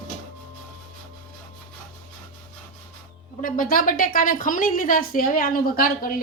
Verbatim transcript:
આપણે બધા બટેકાને ખમણી લીધા છે. હવે આનો વઘાર કરી